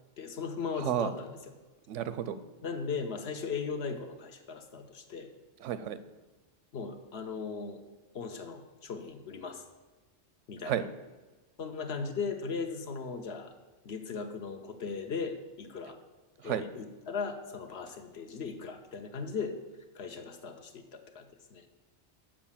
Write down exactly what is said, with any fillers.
て、その不満はずっとあったんですよ。なるほど。なんで、まあ、最初営業代行の会社からスタートして、はいはい。もう、あのー、御社の商品売ります。みたいな。はい。そんな感じで、とりあえず、その、じゃあ、月額の固定でいくら、はい、売ったら、そのパーセンテージでいくら、みたいな感じで、会社がスタートしていったって感じですね。